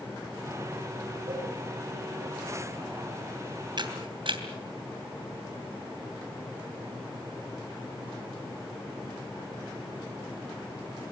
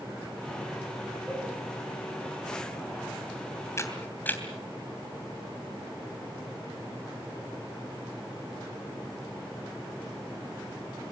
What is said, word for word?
(no speech)